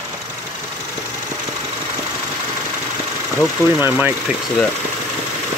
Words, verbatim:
Hopefully my mic picks it up.